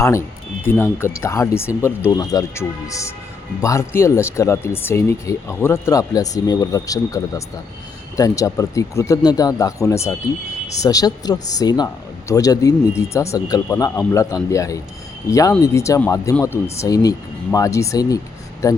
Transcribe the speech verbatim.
ठाणे दिनांक दहा डिसेंबर दोन हजार चोवीस. भारतीय लष्करातील सैनिक हे अहोरात्र आपल्या सीमेवर रक्षण करत असतात. त्यांच्या प्रति कृतज्ञता दाखवण्यासाठी सशस्त्र सेना ध्वजदिन निधीचा संकल्पना अंमलात आणली आहे. या निधीच्या माध्यमातून सैनिक, माजी सैनिक,